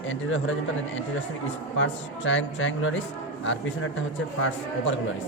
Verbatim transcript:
Anterior horizontal and anterior is pars triangularis আর পিছনেরটা হচ্ছে pars opercularis।